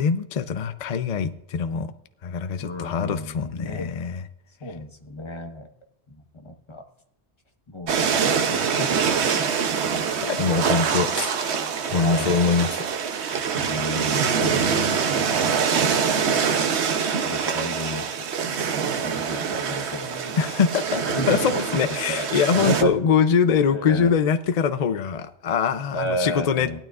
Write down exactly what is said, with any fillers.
でもっちゃうとな、海外ってのも、なかなかちうょっとハードっすもんん、ねえ、ね。そうですよね。なかなか、もう、もう本当、俺もそう思います。そうですね。いや、本当、ごじゅう代、ろくじゅう代になってからの方が、ああ、あの仕事ね